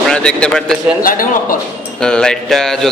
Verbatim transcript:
আপনারা দেখতে পারতেছেন লাইটটা